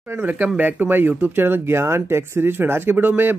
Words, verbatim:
Friend welcome back to my YouTube channel ज्ञान take series. Friend आज के video में